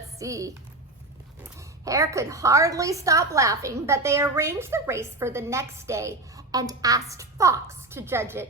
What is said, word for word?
Let's see. Hare could hardly stop laughing, but they arranged the race for the next day and asked Fox to judge it.